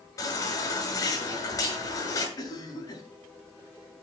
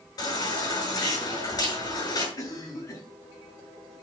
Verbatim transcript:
(no speech)